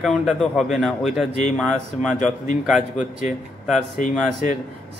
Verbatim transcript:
অ্যাকাউন্টটা তো হবে না, ওইটা যেই মাস মা যতদিন কাজ করছে তার সেই মাসের